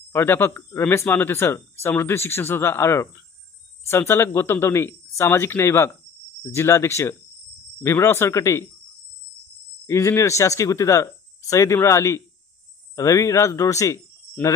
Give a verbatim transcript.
प्राध्यापक रमेश मानोते सर, समृद्धी शिक्षण संस्था आरळ, संचालक गौतम दवनी, सामाजिक न्याय विभाग, जिल्हाध्यक्ष भीमराव सरकटे, इंजिनियर शासकीय गुत्तेदार सय्यद इम्रान अली, रविराज डोरसे,